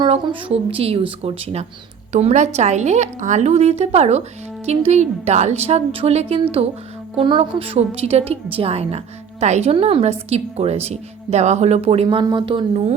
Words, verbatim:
কোনো রকম সবজি ইউজ করছি না। তোমরা চাইলে আলু দিতে পারো, কিন্তু এই ডাল শাক ঝোলে কিন্তু কোনো রকম সবজিটা ঠিক যায় না, তাই জন্য আমরা স্কিপ করেছি। দেওয়া হলো পরিমাণ মতো নুন,